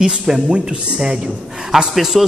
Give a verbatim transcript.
Isto é muito sério. As pessoas